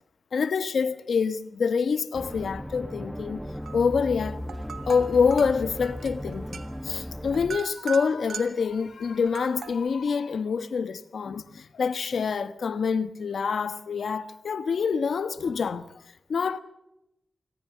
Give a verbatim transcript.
Another shift is the rise of reactive thinking over react or over reflective thinking. When you scroll, everything demands immediate emotional response like share, comment, laugh, react. Your brain learns to jump, not